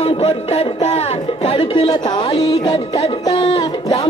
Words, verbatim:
கொட்டட்டா கழுத்துல தாலி கட்டட்டா